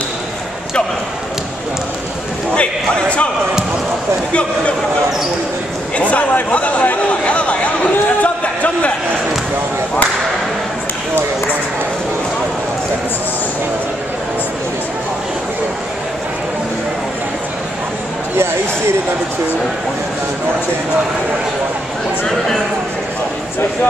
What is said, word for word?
Let's go, man. Hey, on your toes. Go, go, go. Inside. Hold that leg, hold that leg. Other leg, other leg. Yeah, jump that, jump that. Yeah, he's seated number two.